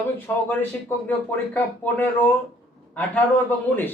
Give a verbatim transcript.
সহকারী শিক্ষক নিয়োগ পরীক্ষা পনেরো, আঠারো এবং উনিশ